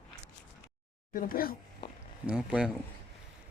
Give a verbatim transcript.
Pero puedo. No puedo.